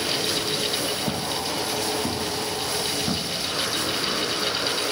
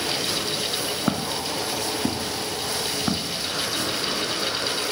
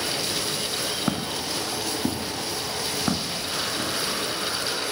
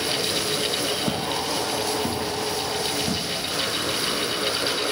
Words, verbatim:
(no speech)